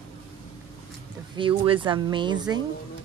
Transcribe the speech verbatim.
The view is amazing.